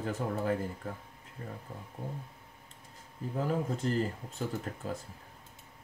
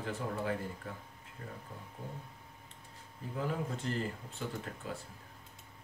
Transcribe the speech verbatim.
져서 올라가야 되니까 필요할 것 같고, 이 번은 굳이 없어도 될 것 같습니다.